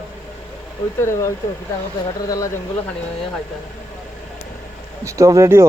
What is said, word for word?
ওই তো রে ওই তো কিটা হতে ঘাটের জ্বালা জঙ্গল খানি খাইতা স্টপ রেডিও